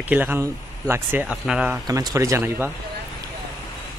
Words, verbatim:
কিলাখান লাগছে আপনারা কমেন্টস করে জানাইবা।